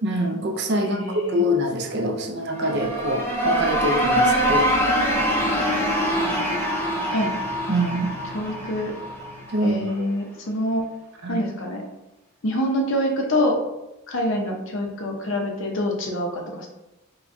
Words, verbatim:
うん、国際学部なんですけど、その中でこう分かれていくんですけど、はい。うん。教育、え教育、ー、その、はい。何ですかね。日本の教育と海外の教育を比べてどう違うかとか